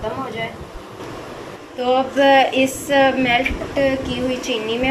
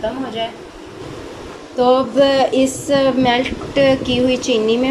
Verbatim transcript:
ख़त्म हो जाए। तो अब इस मेल्ट की हुई चीनी में